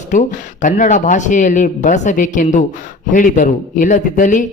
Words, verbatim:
ಕನ್ನಡ ಭಾಷೆಯಲ್ಲಿ ಬಳಸಬೇಕೆಂದು ಹೇಳಿದರು. ಇಲ್ಲದಿದ್ದಲ್ಲಿ